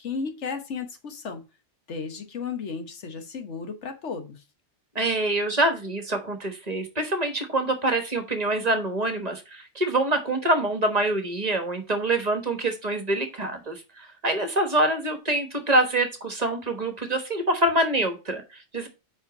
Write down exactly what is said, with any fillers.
que enriquecem a discussão, desde que o ambiente seja seguro para todos. É, eu já vi isso acontecer, especialmente quando aparecem opiniões anônimas que vão na contramão da maioria ou então levantam questões delicadas. Aí nessas horas eu tento trazer a discussão para o grupo de- assim de uma forma neutra,